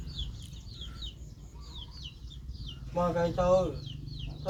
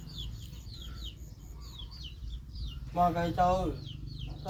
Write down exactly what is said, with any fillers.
Mga guys ơi,